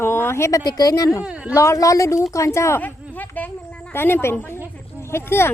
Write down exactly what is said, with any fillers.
อ๋อเฮ็ดแบบตะเกยนั่นรอรอฤดูก่อนเจ้าแต่นี่เป็นเฮ็ดเครื่อง